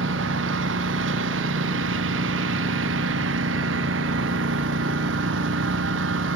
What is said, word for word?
(no speech)